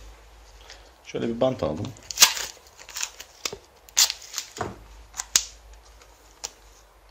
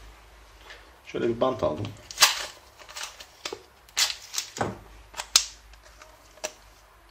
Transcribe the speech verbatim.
Şöyle bir bant aldım.